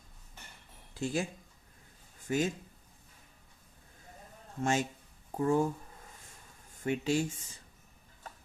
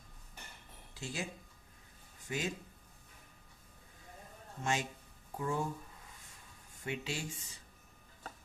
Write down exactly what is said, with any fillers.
ठीक है। फिर माइक्रोफिटिस